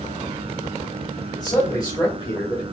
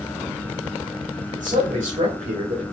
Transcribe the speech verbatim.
It suddenly struck Peter that